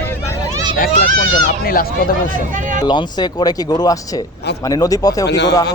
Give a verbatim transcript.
এক লাখ পঞ্চান্ন। আপনি লাস্ট কথা বলছেন লঞ্চে করে কি গরু আসছে, মানে নদী পথেও কি গরু